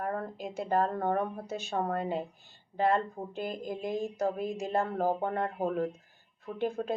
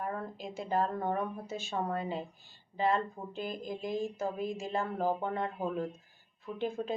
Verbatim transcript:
কারণ এতে ডাল নরম হতে সময় নেয়। ডাল ফুটে এলেই তবেই দিলাম লবণ আর হলুদ। ফুটে ফুটে